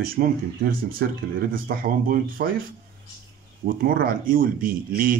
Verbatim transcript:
مش ممكن ترسم سيركل الريديوس بتاعها واحد فاصلة خمسة وتمر على الاي والبي. ليه؟